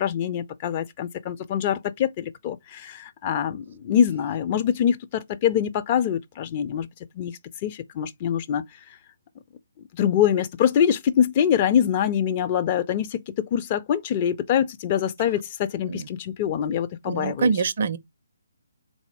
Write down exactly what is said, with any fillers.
упражнения показать. В конце концов, он же ортопед или кто? А, не знаю. Может быть, у них тут ортопеды не показывают упражнения, может быть, это не их специфика, может, мне нужно э, другое место. Просто видишь, фитнес-тренеры, они знаниями не обладают, они все какие-то курсы окончили и пытаются тебя заставить стать М, олимпийским чемпионом. Я вот их ну, побаиваюсь. конечно, они